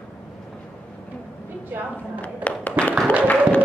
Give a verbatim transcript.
Good job, guys.